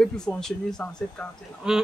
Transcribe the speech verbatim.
peut plus fonctionner sans cette carte-là. Mm.